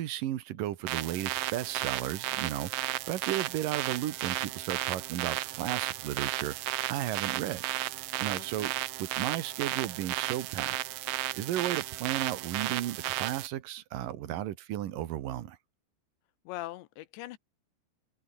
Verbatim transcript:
seems to go for the latest bestsellers, you know, but I feel a bit out of the loop when people start talking about classic literature I haven't read. You know, so with my schedule being so packed, is there a way to plan out reading the classics uh, without it feeling overwhelming? Well, it can